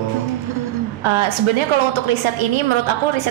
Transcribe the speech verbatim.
Uh, sebenarnya kalau untuk riset ini, menurut aku riset